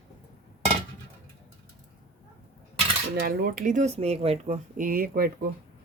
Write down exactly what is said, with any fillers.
અને આ લોટ લીધો છે મેં એક વાટકો, એ એક વાટકો